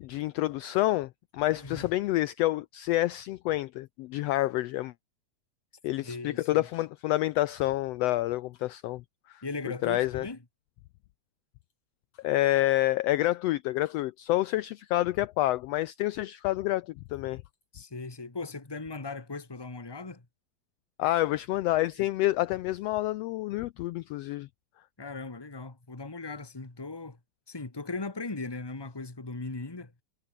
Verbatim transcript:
de introdução, mas precisa saber inglês, que é o C S cinquenta de Harvard. É- ele Sim, explica toda a sim. fun- fundamentação da, da computação E ele é por gratuito trás, né? também? É, é gratuito, é gratuito. Só o certificado que é pago, mas tem o certificado gratuito também. Sim, sim. Pô, se você puder me mandar depois para eu dar uma olhada? Ah, eu vou te mandar. Eles têm me- até mesmo aula no, no YouTube, inclusive. Caramba, legal. Vou dar uma olhada, assim. Tô, sim, tô querendo aprender, né? Não é uma coisa que eu domine ainda,